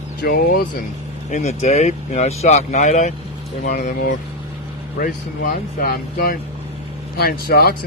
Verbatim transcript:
Jaws and in the deep, you know, Sharknado, they're one of the more recent ones. Um, don't paint sharks